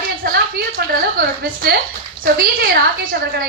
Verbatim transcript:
எல்லாம் ஃபீல் பண்ற அளவுக்கு ஒரு ட்விஸ்ட். சோ விஜய் ராகேஷ் அவர்களை